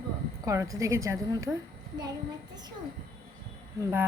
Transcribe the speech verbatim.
করো তো দেখে জাদু মতো বা